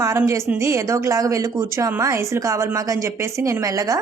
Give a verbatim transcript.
మారం చేసింది. ఏదో ఒకలాగా వెళ్ళి కూర్చో అమ్మా, ఐసులు కావాలి మాకు అని చెప్పేసి నేను మెల్లగా